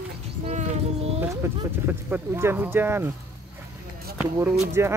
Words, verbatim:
Cepat cepat cepat cepat, hujan hujan, keburu hujan.